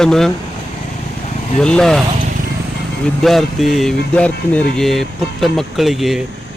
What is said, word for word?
ಎಲ್ಲ ವಿದ್ಯಾರ್ಥಿ ವಿದ್ಯಾರ್ಥಿನಿಯರಿಗೆ ಪುಟ್ಟ ಮಕ್ಕಳಿಗೆ